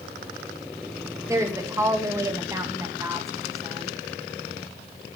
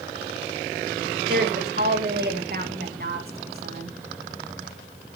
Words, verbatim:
There is the tall lily in the fountain that nods to the sun.